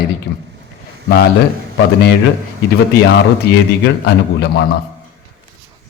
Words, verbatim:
ആയിരിക്കും. നാല്, പതിനേഴ്, ഇരുപത്തിയാറ് തീയതികൾ അനുകൂലമാണ്.